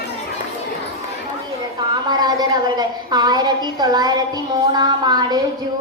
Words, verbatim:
காமராஜர் அவர்கள் ஆயிரத்தி தொள்ளாயிரத்தி மூணாம் ஆண்டு ஜூன்